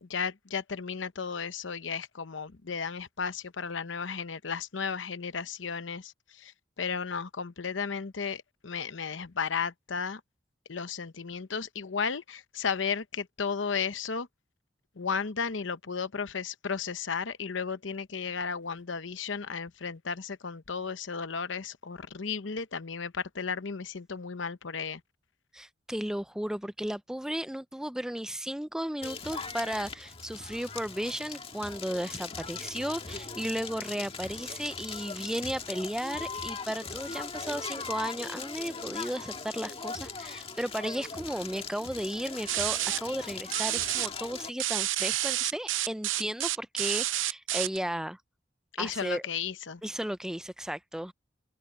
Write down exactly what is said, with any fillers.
ya, ya termina todo eso, ya es como le dan espacio para la nueva gener- las nuevas generaciones, pero no, completamente me, me desbarata los sentimientos. Igual saber que todo eso Wanda ni lo pudo profes- procesar y luego tiene que llegar a WandaVision a enfrentarse con todo ese dolor es horrible. También me parte el alma y me siento muy mal por ella. Te lo juro, porque la pobre no tuvo pero ni cinco minutos para sufrir por Vision cuando desapareció y luego reaparece y viene a pelear y para todos ya han pasado cinco años, han medio podido aceptar las cosas, pero para ella es como me acabo de ir, me acabo, acabo de regresar, es como todo sigue tan fresco, entonces entiendo por qué ella Hizo lo hace, que hizo. hizo lo que hizo exacto.